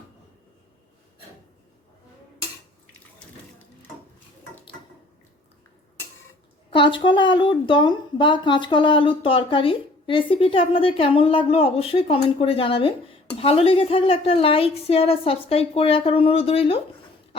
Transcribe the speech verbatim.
কাঁচকলা আলুর দম বা কাঁচকলা আলুর তরকারি রেসিপিটা আপনাদের কেমন লাগলো অবশ্যই কমেন্ট করে জানাবেন। ভালো লেগে থাকলে একটা লাইক, শেয়ার আর সাবস্ক্রাইব করে রাখার অনুরোধ রইল।